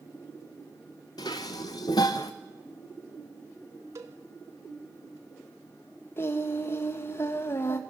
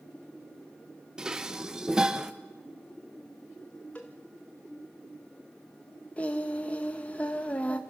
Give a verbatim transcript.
Be a rock.